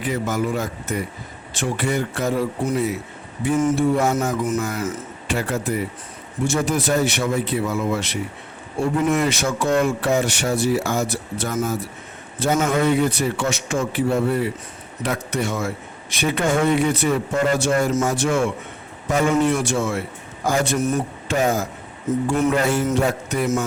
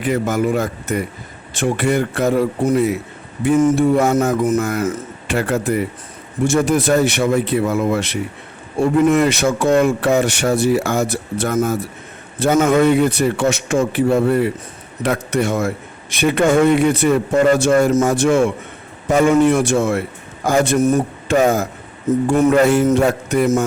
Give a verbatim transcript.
কে ভালো রাখতে, চোখের কারো কোণে বিন্দু আনাগোনা ঠেকাতে বুঝাতে চাই সবাইকে ভালোবাসি। অভিনয়ের সকল কারসাজি আজ জানা জানা হয়ে গেছে, কষ্ট কিভাবে ডাকতে হয় শেখা হয়ে গেছে, পরাজয়ের মাঝেও পালনীয় জয়। আজ মুখটা গুমরাহীন রাখতে